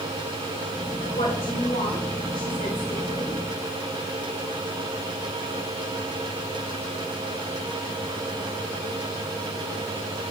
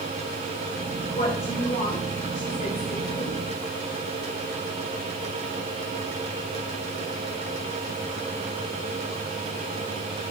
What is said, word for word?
What do you want? She said sweetly.